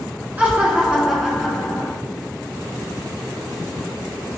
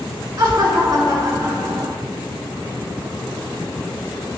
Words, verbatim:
(no speech)